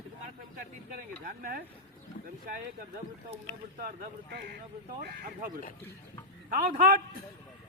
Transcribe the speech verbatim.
तुम्हारा क्रमिका तीन करेंगे, ध्यान में है। क्रमिका एक अर्धवृत्त, उन्नवृत्त, अर्धवृत्त, उन्नवृत्त और अर्धवृत्त। सावधान।